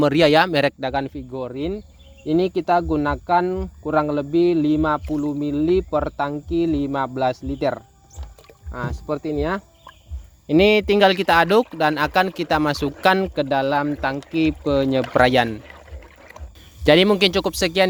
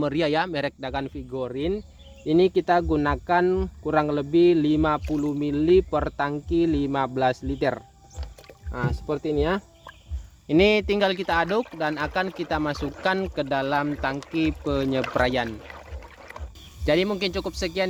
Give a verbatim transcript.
meriah ya, merek Dagan Vigorin. Ini kita gunakan kurang lebih lima puluh mili per tangki lima belas liter. Nah, seperti ini ya. Ini tinggal kita aduk dan akan kita masukkan ke dalam tangki penyepraian. Jadi mungkin cukup sekian